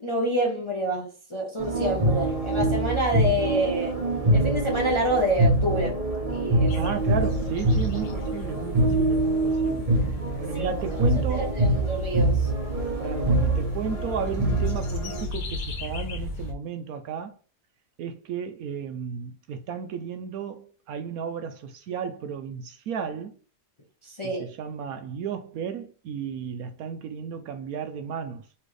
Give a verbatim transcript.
noviembre, son siempre. En la semana de... el fin de semana largo de octubre. Y ah, claro, sí, sí, muy posible, muy posible, muy posible. Sí, mira, te cuento... Te cuento, a ver, un tema político que se está dando en este momento acá, es que eh, están queriendo, hay una obra social provincial, sí, que se llama IOSPER, y la están queriendo cambiar de manos.